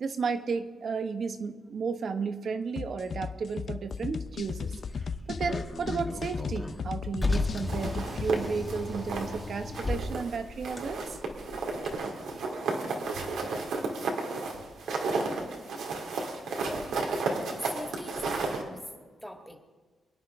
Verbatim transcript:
This might take uh, E Vs more family friendly or adaptable for different uses. But then, what about safety? How do E Vs compare with fuel vehicles in terms of gas protection and battery hazards? Safety is a topic